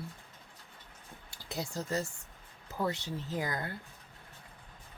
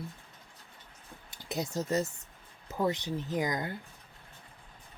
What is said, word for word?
Okay, so this portion here